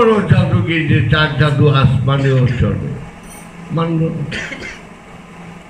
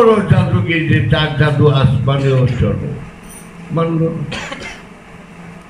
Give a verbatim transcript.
জাদুকে যে চার জাদু আসমানেও চলে মানল